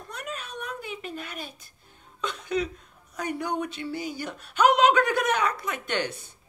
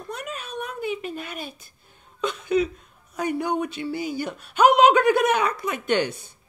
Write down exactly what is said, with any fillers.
I wonder how long they've been at it. I know what you mean. Yeah. How long are they gonna act like this?